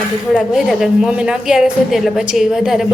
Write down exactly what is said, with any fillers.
તો થોડાક વધ્યા, કારણ કે મમ્મીને અગિયારસ હતી એટલે પછી વધારે